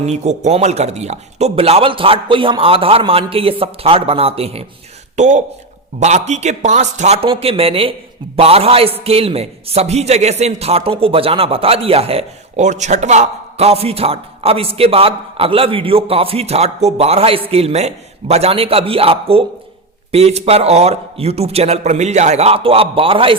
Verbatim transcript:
को कोमल कर दिया। तो बिलावल थाट को ही हम आधार मान के ये सब थाट बनाते हैं। तो बाकी के पांच थाटों के मैंने बारह स्केल में सभी जगह से इन थाटों को बजाना बता दिया है। और छठवां काफी थाट, अब इसके बाद अगला वीडियो काफी थाट को बारह स्केल में बजाने का भी आपको पेज पर और यूट्यूब चैनल पर मिल जाएगा। तो आप बारह